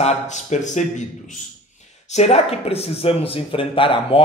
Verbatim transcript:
passar despercebidos. Será que precisamos enfrentar a morte